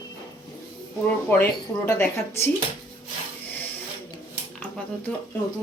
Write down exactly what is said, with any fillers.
পুরো পরে পুরোটা দেখাচ্ছি। আপাতত নতুন